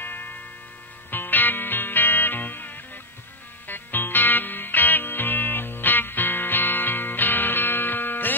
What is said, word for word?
(no speech)